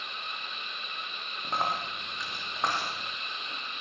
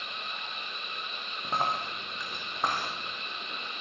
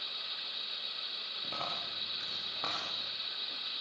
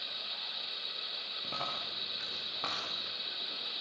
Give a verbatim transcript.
(no speech)